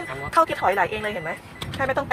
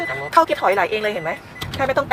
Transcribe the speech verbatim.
เขาเก็บถอยไหลเองเลยเห็นไหมแค่ไม่ต้อง